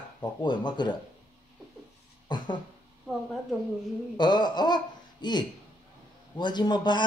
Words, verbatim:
kok kowe mah geura. Wong atuh. Heeh, ih. Wajib mah